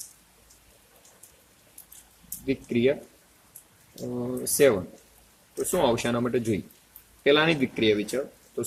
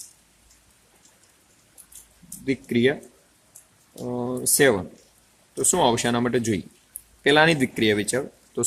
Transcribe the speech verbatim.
દ્વિક્રિયા સેવન, તો શું આવશે આના માટે જોઈએ? પહેલાની દ્વિક્રિયા વિચાર, તો